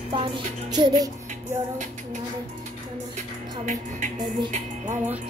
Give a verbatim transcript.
Body, kitty, yodo, nada, nana, come, baby, mama.